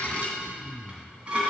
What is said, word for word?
(no speech)